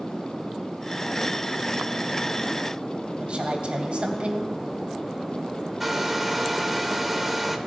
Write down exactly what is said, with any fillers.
Shall I tell you something?